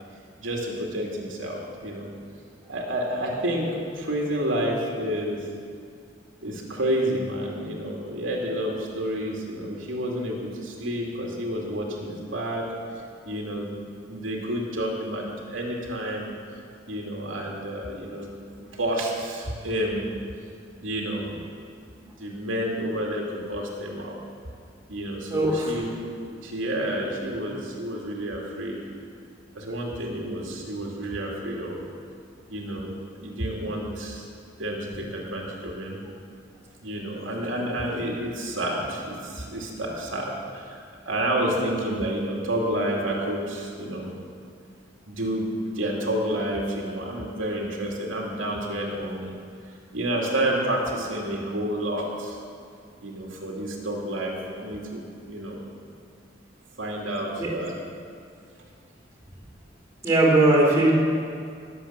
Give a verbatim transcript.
just to protect himself, you know. I, I, I think prison life is is crazy, man. You know, we had a lot of stories. You know, he wasn't able to sleep because he was watching his back. You know, they could jump him at any time. You know, and uh, you know, bust him. You know, the men over there could bust him up. You know, so she, she, yeah, she was, she was really afraid. That's one thing he was, he was really afraid of. You know, he didn't want them to take advantage of him. You know, and, and, and it's sad. It's, it's that sad. And I was thinking that, you know, Thug Life, I could, you know, do their Thug Life. You know, I'm very interested. I'm down to anyone. You know, I started practicing a whole lot. You know, for this Thug Life, I need to, you know, find out. Yeah, uh, yeah bro. I feel